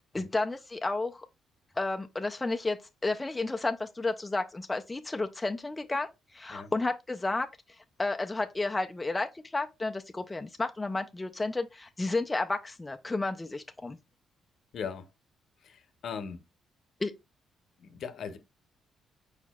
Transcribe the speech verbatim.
Dann ist sie auch ähm, und das fand ich jetzt da finde ich interessant, was du dazu sagst. Und zwar ist sie zur Dozentin gegangen Ja. und hat gesagt äh, also hat ihr halt über ihr Leid geklagt, ne, dass die Gruppe ja nichts macht. Und dann meinte die Dozentin: „Sie sind ja Erwachsene, kümmern Sie sich drum.“ Ja. Ähm I da also